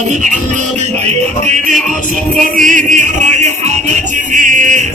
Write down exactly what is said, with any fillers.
النبي عيوني عاشق وريني رايح على جميل